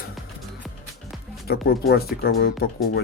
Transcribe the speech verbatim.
такой пластиковой упаковочке.